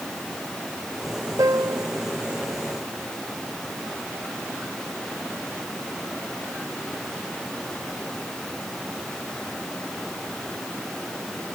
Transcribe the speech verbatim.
(no speech)